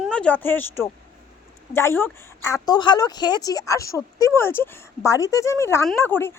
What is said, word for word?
যথেষ্ট। যাই হোক, এত ভালো খেয়েছি। আর সত্যি বলছি, বাড়িতে যে আমি রান্না করি